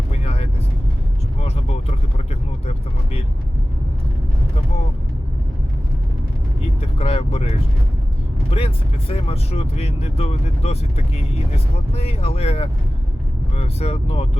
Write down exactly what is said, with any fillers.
зупиняєтесь, щоб можна було трохи протягнути автомобіль. Тому їдьте вкрай обережні. В принципі, цей маршрут він не, до, не досить такий і не складний, але все одно тут